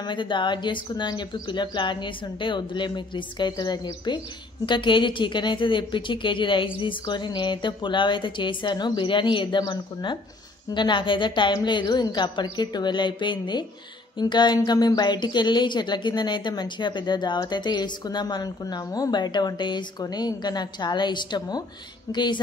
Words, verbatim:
మేమైతే దావత్ చేసుకుందాం అని చెప్పి పిల్ల ప్లాన్ చేస్తుంటే వద్దులే మీకు రిస్క్ అవుతుందని చెప్పి ఇంకా కేజీ చికెన్ అయితే తెప్పించి కేజీ రైస్ తీసుకొని నేనైతే పులావ్ అయితే చేశాను. బిర్యానీ చేద్దాం అనుకున్నా, ఇంకా నాకైతే టైం లేదు, ఇంకా అప్పటికి ట్వెల్వ్ అయిపోయింది. ఇంకా ఇంకా మేము బయటికి వెళ్ళి చెట్ల కిందనైతే మంచిగా పెద్ద దావత్ అయితే చేసుకుందాం అని అనుకున్నాము బయట వంట చేసుకొని. ఇంకా నాకు చాలా ఇష్టము. ఇంకా ఈ